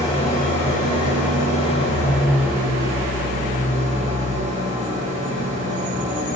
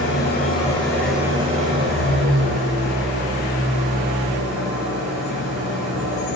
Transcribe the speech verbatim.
(no speech)